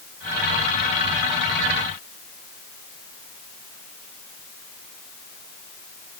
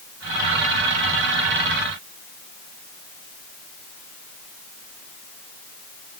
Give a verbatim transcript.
(no speech)